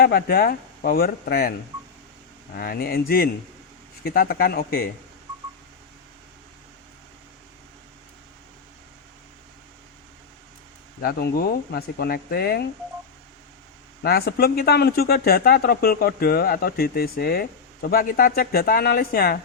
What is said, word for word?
pada power train. Nah, ini engine. Kita tekan OK. Kita tunggu, masih connecting. Nah, sebelum kita menuju ke data trouble code atau D T C, coba kita cek data analisnya.